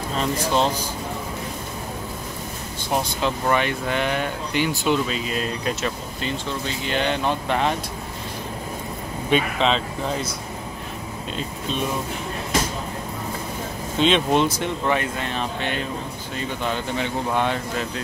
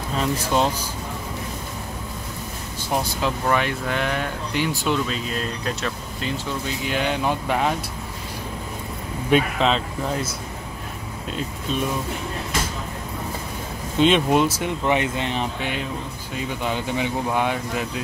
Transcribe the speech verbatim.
Hand sauce sauce का price है तीन सौ रुपये की है। केचप तीन सौ रुपये की है, not bad. Big pack guys, एक किलो। तो ये होलसेल प्राइस है यहाँ पे, सही बता रहे थे मेरे को बाहर रहते